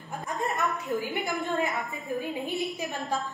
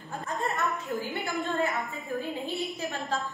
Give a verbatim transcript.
अगर आप थ्योरी में कमजोर है, आपसे थ्योरी नहीं लिखते बनता,